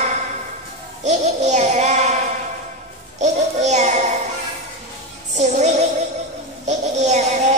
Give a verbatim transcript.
ít ỉa ra, ít ỉa xíu ít ỉa